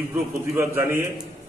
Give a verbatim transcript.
তীব্র প্রতিবাদ জানিয়ে